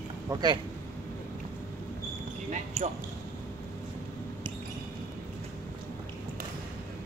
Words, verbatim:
Ok. Nè, chọn.